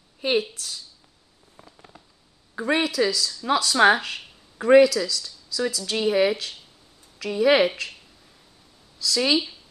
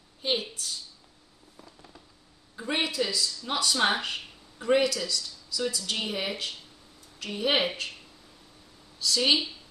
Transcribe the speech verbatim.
Hits. Greatest, not smash. Greatest. So it's G H. G H. See?